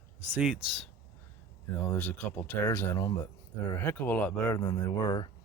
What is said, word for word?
The seats, you know, there's a couple tears in them, but they're a heck of a lot better than they were.